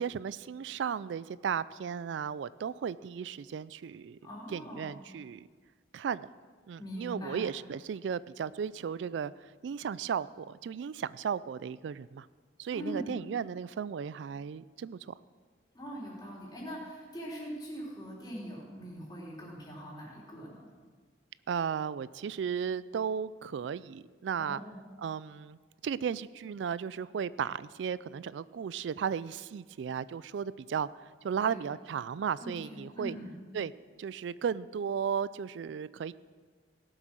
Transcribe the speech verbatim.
些什么新上的一些大片啊，我都会第一时间去电影院哦。去看的。嗯，因为我也明白。是本身一个比较追求这个音像效果就音响效果的一个人嘛，所以那个电影嗯。院的那个氛围还真不错。哦，有道理。诶，那电视剧和电影你会更偏好哪一个呢？呃，我其实都可以。那，哦。嗯，这个电视剧呢，就是会把一些可能整个故事，它的一些细节啊，就说得比较就拉得比较对，长嘛，所以你会，嗯。对，就是更多就是可以